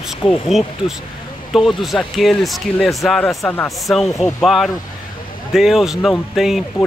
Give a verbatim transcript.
os corruptos, todos aqueles que lesaram essa nação, roubaram. Deus não tem por